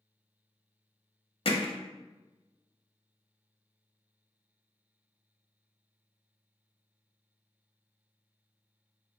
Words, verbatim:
(no speech)